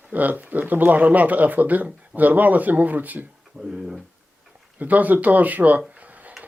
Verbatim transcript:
Це була граната еф один, взорвалася йому в руці. Відносно того, що